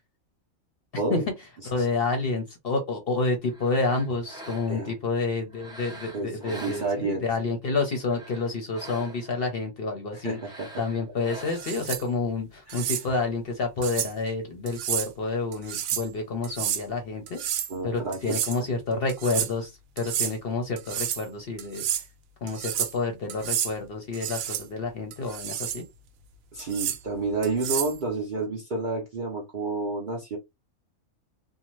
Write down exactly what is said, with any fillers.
Oh, O de esas, aliens, o, o, o de tipo de ambos, como un tipo de, de, de, de, de, de de- zombies de- sí, de aliens. alien que los hizo, que los hizo zombies a la gente o algo así. También puede ser, sí, o sea, como un, un tipo de alien que se apodera del del cuerpo de uno y vuelve como zombie a la gente, Mm, pero tiene como Frankenstein. ciertos recuerdos, pero tiene como ciertos recuerdos y de como cierto poder de los recuerdos y de las cosas de la gente o vainas así. Sí, también hay uno, no sé si has visto la que se llama como Nació.